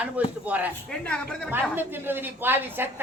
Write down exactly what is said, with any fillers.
அனுபவிச்சுட்டு போறேன். மருந்து தின்றது நீ பாவி செத்த.